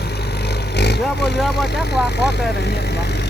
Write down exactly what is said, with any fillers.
เรือบ่เรือบ่จักว่าขอแต่ได้เห็นบ่